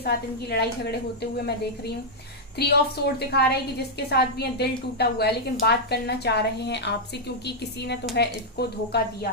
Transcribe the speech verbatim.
साथ इनकी लड़ाई झगड़े होते हुए मैं देख रही हूँ। थ्री ऑफ सोर्ड दिखा रहा है कि जिसके साथ भी दिल टूटा हुआ है लेकिन बात करना चाह रहे हैं आपसे, क्योंकि किसी ने तो है इसको धोखा दिया।